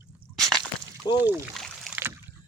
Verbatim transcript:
Oh.